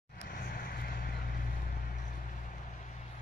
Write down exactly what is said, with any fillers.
(no speech)